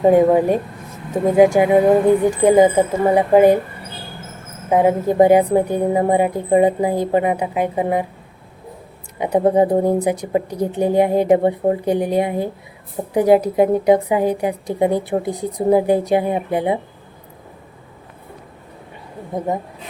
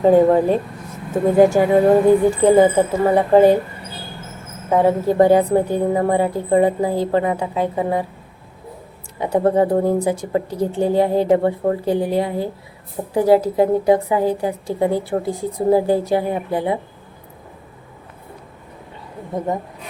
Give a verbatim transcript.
कळेवळले. तुम्ही जर चॅनलवर व्हिजिट केलं तर तुम्हाला कळेल, कारण की बऱ्याच मैत्रिणींना मराठी कळत नाही. पण आता काय करणार. आता बघा दोन इंचाची पट्टी घेतलेली आहे, डबल फोल्ड केलेली आहे. फक्त ज्या ठिकाणी टक्स आहे त्याच ठिकाणी छोटीशी चुन्नट द्यायची आहे आपल्याला. बघा